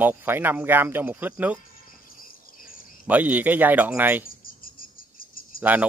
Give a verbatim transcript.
một phẩy năm gam cho một lít nước. Bởi vì cái giai đoạn này là nụ